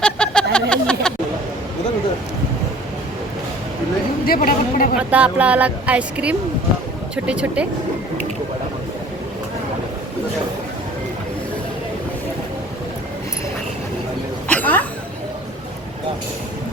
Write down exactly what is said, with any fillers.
आता आपल्याला आईस्क्रीम छोटे छोटे